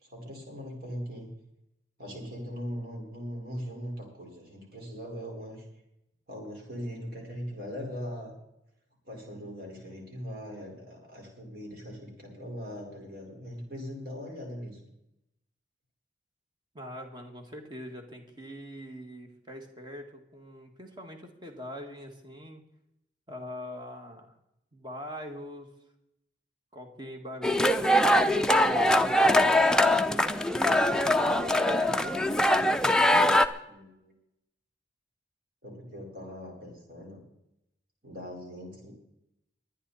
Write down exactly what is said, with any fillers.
Só três semanas pra gente ir. A gente ainda não, não, não, não viu muita coisa. A gente precisa ver algumas, algumas coisinhas do que é que a gente vai levar, quais são os lugares que a gente vai, a- a- as comidas que a gente quer provar, tá ligado? A gente precisa dar uma olhada nisso. Ah, mano, com certeza, já tem que ficar esperto com principalmente hospedagem, assim, ah, bairros, qualquer bairro. Tanto que eu tava pensando da gente